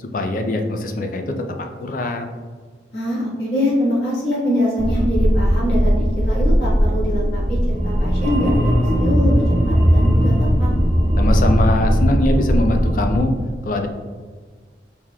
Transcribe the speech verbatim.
supaya diagnosis mereka itu tetap akurat. Ah, oke deh. Terima kasih ya penjelasannya. Jadi paham data digital itu tak perlu dilengkapi cerita pasien biar diagnosis itu lebih cepat dan juga tepat. Sama-sama senang ya bisa membantu kamu. Kalau ada